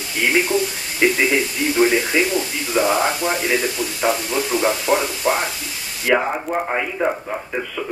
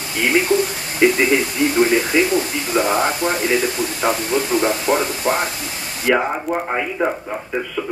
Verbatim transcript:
químico. Esse resíduo ele é removido da água, ele é depositado em outro lugar fora do parque e a água ainda, as pessoas,